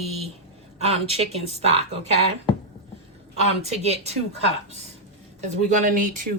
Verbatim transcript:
the um, chicken stock, okay? Um, to get two cups, because we're going to need two